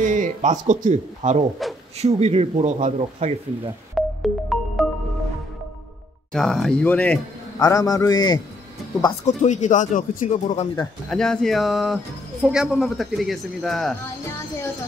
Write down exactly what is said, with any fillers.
마스코트 바로 슈비를 보러 가도록 하겠습니다. 자, 이번에 아라마루의 또 마스코트이기도 하죠. 그 친구를 보러 갑니다. 안녕하세요. 소개 한 번만 부탁드리겠습니다. 아, 안녕하세요. 저는